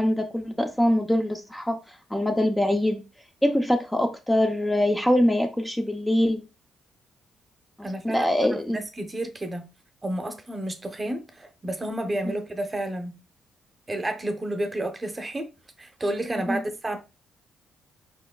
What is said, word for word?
ده كله ده أصلا مضر للصحة على المدى البعيد. ياكل فاكهة أكتر، يحاول ما ياكلش بالليل انا عشان فعلا اعرف ده. ناس كتير كده، هم اصلا مش تخان بس هم بيعملوا كده فعلا. الاكل كله بياكلوا اكل صحي، تقول لك انا بعد الساعة